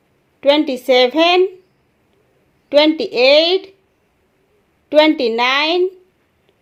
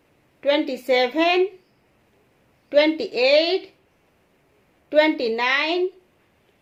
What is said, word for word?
twenty-seven, twenty-eight, twenty-nine,